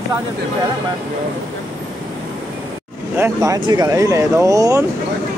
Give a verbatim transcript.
Sao nhân tiện về lắm mà. Đấy, toàn chưa cả ấy lẻ đốn.